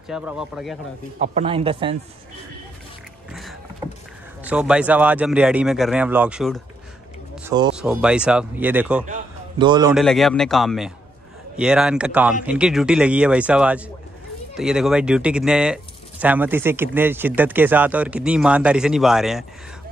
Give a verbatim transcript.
क्या भरावा अपना क्या खड़ा थी अपना इन द सेंस। सो भाई साहब आज हम रियाड़ी में कर रहे हैं व्लॉग शूट। सो सो भाई साहब ये देखो दो लौंडे लगे हैं अपने काम में। ये रहा इनका काम, इनकी ड्यूटी लगी है भाई साहब आज। तो ये देखो भाई ड्यूटी कितने सहमति से, कितने शिद्दत के साथ और कितनी ईमानदारी से निभा रहे हैं।